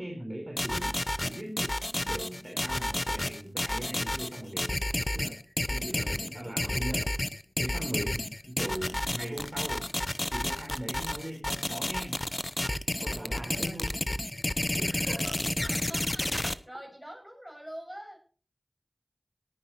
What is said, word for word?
thằng đấy phải biết tại sao cái này cái này chưa xong rồi sao làm không nhận thế xong rồi kiểu ngày hôm sau thì cái anh đấy nó lên nó nghe cậu cháu làm thế rồi chị đoán đúng rồi luôn á.